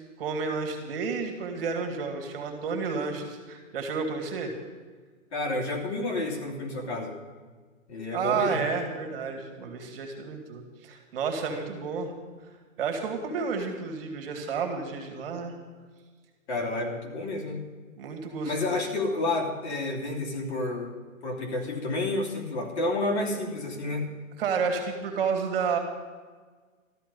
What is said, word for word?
comem lanche desde quando eles eram jovens. Chama Tony Lanches. Já chegou a conhecer? Cara, eu já comi uma vez quando fui na sua casa. E é ah, é, verdade. Uma vez você já experimentou. Nossa, é muito bom. Eu acho que eu vou comer hoje, inclusive. Hoje é sábado, dia de lá. Cara, lá é muito bom mesmo. Muito gostoso. Mas eu acho que lá é, vende assim por, por aplicativo também, ou você tem que ir lá? Porque lá é um lugar mais simples, assim, né? Cara, eu acho que por causa da